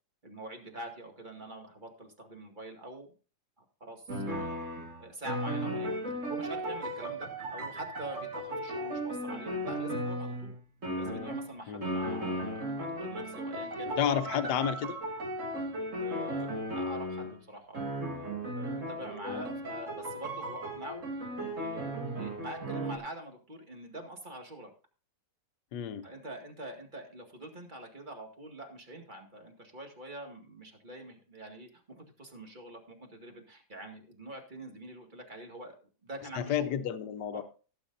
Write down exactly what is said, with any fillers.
المواعيد بتاعتي أو كده إن أنا هابطّل أستخدم الموبايل أو خلاص آآ ساعة معيّنة هو مش عارف يعمل الكلام ده أو حتى بيتأخّر في الشغل مش مأثّر عليه، لأ لازم يقعد على طول، لازم يتابع مثلًا مع حد مع مع دكتور نفسي أو أيًا كان هو تعرف حد عمل كده؟ آآ لأ أعرف حد بصراحة آآ تابع معاه ف بس برضه هو أقنعه آآ قعد اتكلّم مع القعدة مع دكتور إن ده مأثّر على شغلك. إمم. أنت أنت أنت لو فضلت أنت على كده على طول لأ مش هينفع، أنت أنت شوية، شوية مش هتلاقي م يعني إيه، ممكن تتفصل من شغلك، ممكن تترفد، يعني النوع التاني زميلي اللي قُلت لك عليه اللي هو ده كان عنده استفاد شغل جدًا من آه، الموضوع.